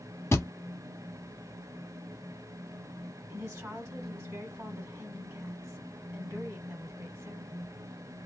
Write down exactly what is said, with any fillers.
In his childhood he was very fond of hanging cats, and burying them with great ceremony.